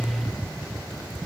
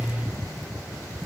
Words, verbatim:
(no speech)